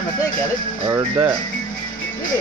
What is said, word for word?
I think, Ellie. Heard that.